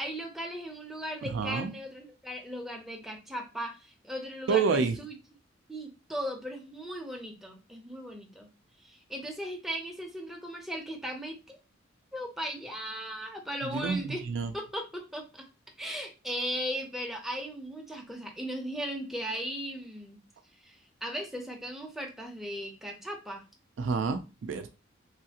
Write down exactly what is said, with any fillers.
Hay locales en un lugar de Ajá. carne, otro lugar de cachapa, otro lugar todo de ahí. sushi y todo, pero es muy bonito, es muy bonito. Entonces está en ese centro comercial que está metido para allá, para lo Dios último. Ey, pero hay muchas cosas. Y nos dijeron que hay, a veces sacan ofertas de cachapa. Ajá, ver.